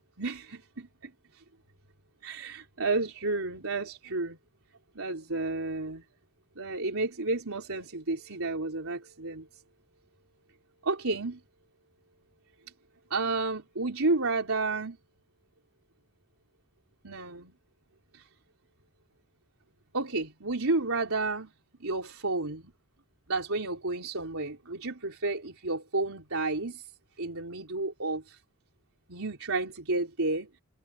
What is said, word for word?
That's true. That's true. That's uh, that it makes it makes more sense if they see that it was an accident. Okay. Um, would you rather? No. Okay. Would you rather your phone? That's when you're going somewhere. Would you prefer if your phone dies in the middle of you trying to get there,